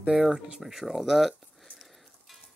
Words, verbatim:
there. Just make sure all that.